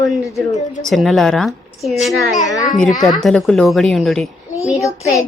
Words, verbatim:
చిన్నలారా మీరు పెద్దలకు లోబడి ఉండుడి.